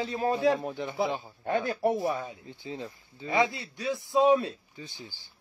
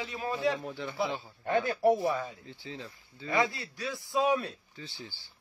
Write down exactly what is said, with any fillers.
لي موديل هذه قوه هذه هذه دو مية.